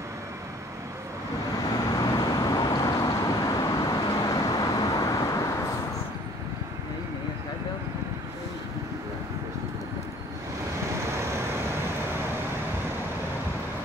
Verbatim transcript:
(no speech)